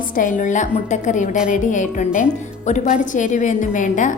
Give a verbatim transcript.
സ്റ്റൈലുള്ള മുട്ടക്കറി ഇവിടെ റെഡി ആയിട്ടുണ്ട്. ഒരുപാട് ചേരുവയൊന്നും വേണ്ട,